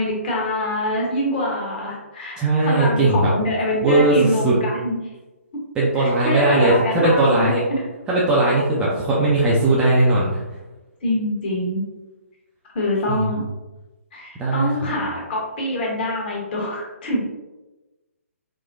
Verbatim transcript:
นาฬิกายิ่งกว่าใช่พลังของ เก่งแบบ The เวอ Avengers ร์สรวมุด ๆ กัน เป็นตัวร้ายไม่ได้เลย ถ้าเป็นตัวร้าย ถ้าเป็นตัวร้ายนี่คือแบบคนไม่มีใครสู้ได้แน่นอน จริง ๆ คือตจ้ริอง ง ได้ต้องหาครับ ก๊อบปี้แวนด้ามาอีกตัว ถึง